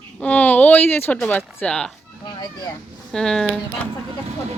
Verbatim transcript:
ও ওই যে ছোট বাচ্চা। হ্যাঁ